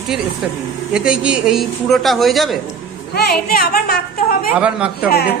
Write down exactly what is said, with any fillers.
Stepney এতেই কি এই পুরোটা হয়ে যাবে? হ্যাঁ, এটা আবার মাখতে হবে, আবার মাখতে হবে।